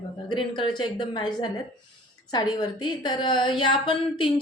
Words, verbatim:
बघा ग्रीन कलरच्या एकदम मॅच झाल्यात साडीवरती. तर या पण तीन